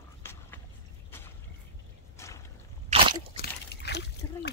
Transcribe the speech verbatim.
Ih, kering.